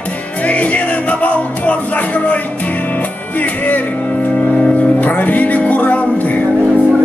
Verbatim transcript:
Иди на балкон, закройте дверь. Пробили куранты.